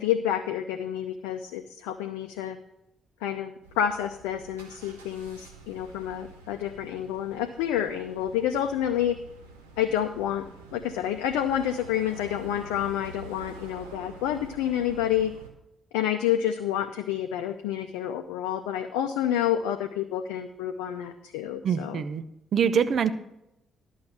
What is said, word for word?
feedback that you're giving me, because it's helping me to kind of process this and see things, you know, from a, a different angle and a clearer angle, because ultimately I don't want, like I said, I, I don't want disagreements, I don't want drama, I don't want, you know, bad blood between anybody, and I do just want to be a better communicator overall, but I also know other people can improve on that too, so. Mhm. You did mention